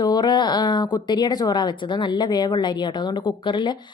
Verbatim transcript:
ചോറ് കുത്തരിയുടെ ചോറാണ് വെച്ചത്. നല്ല വേവുള്ള അരി കേട്ടോ. അതുകൊണ്ട് കുക്കറിൽ